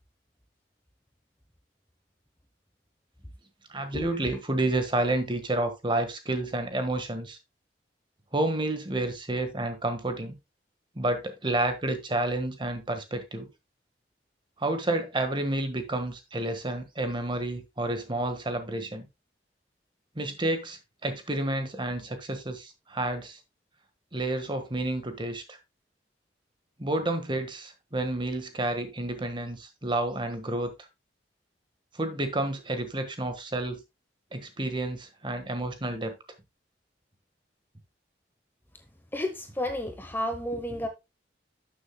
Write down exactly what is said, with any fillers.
Absolutely, food is a silent teacher of life skills and emotions. Home meals were safe and comforting, but lacked challenge and perspective. Outside, every meal becomes a lesson, a memory, or a small celebration. Mistakes, experiments, and successes adds layers of meaning to taste. Boredom fades when meals carry independence, love, and growth. Food becomes a reflection of self, experience, and emotional depth. It's funny how moving up